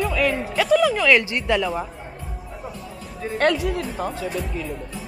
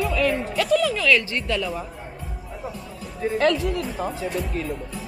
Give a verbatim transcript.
Yung L G. Ito lang yung L G, dalawa? L G din to? seven kilo ba?